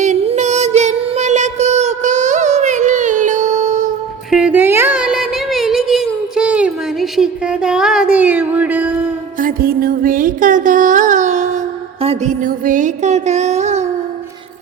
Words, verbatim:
ఎన్నో జన్మలకు కోవెల్లో హృదయాలను వెలిగించే మనిషి కదా దేవుడు. అది నువ్వే కదా, అది నువ్వే కదా.